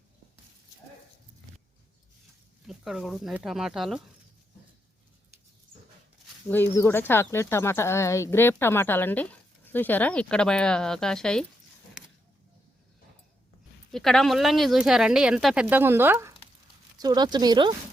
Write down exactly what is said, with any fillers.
ఇక్కడ కూడా ఉన్నాయి టమాటాలు. ఇది కూడా చాక్లెట్ టమాటా, గ్రేప్ టమాటాలండి. చూసారా ఇక్కడ కాశాయి. ఇక్కడ ముల్లంగి చూసారండి ఎంత పెద్దగా ఉందో చూడొచ్చు మీరు.